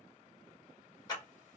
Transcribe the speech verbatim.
(no speech)